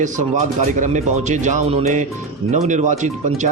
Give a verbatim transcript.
संवाद कार्यक्रम में पहुंचे, जहां उन्होंने नवनिर्वाचित पंचायत